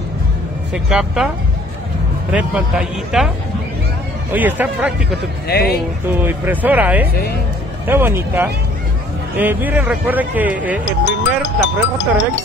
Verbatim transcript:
Se capta, tres pantallitas. Oye, está práctico tu, hey. tu, tu impresora, ¿eh? Sí. Está bonita. Eh, miren, recuerden que eh, el primer, la primera fotografía